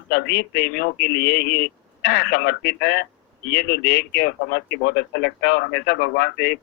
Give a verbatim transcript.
सभी प्रेमियों के लिए ही समर्पित है। ये तो देख के और समझ के बहुत अच्छा लगता है और हमेशा भगवान से